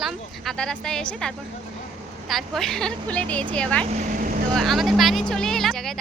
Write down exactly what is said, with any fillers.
আধা রাস্তায় এসে তারপর তারপর খুলে দিয়েছি এবার। তো আমাদের বাড়ি চলে এলাম জায়গায়